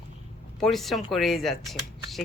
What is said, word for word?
পরিশ্রম করেই যাচ্ছে।